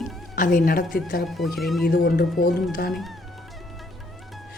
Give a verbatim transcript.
அதை நடத்தி தரப்போகிறேன். இது ஒன்று போதும் தானே?